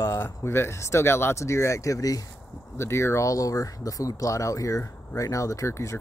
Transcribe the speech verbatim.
Uh, we've still got lots of deer activity. The deer are all over the food plot out here. Right now the turkeys are